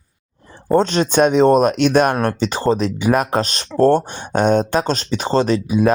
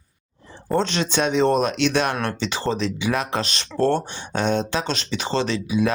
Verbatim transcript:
Отже, ця віола ідеально підходить для кашпо, також підходить для